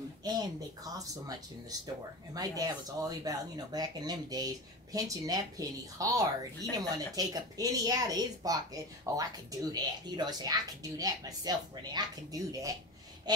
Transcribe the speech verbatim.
and they cost so much in the store. And my yes. dad was all about, you know, back in them days, pinching that penny hard. He didn't want to take a penny out of his pocket. Oh, I could do that. He'd always say, I could do that myself, Renee. I can do that.